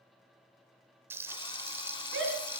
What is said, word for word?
(no speech)